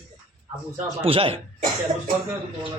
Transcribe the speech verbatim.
પૂછાય